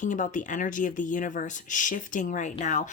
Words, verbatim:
about the energy of the universe shifting right now